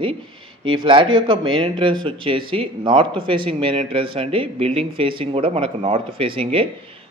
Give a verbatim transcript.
ఈ ఫ్లాట్ యొక్క main entrance వచ్చేసి నార్త్ ఫేసింగ్ మెయిన్ ఎంట్రన్స్ అండి. బిల్డింగ్ ఫేసింగ్ కూడా మనకు నార్త్ ఫేసింగే.